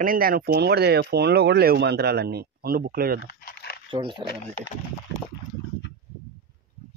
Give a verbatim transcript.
కానీ దాని ఫోన్ కూడా ఫోన్లో కూడా లేవు మంత్రాలన్నీ. ముందు బుక్లో చూద్దాం. చూడండి సార్.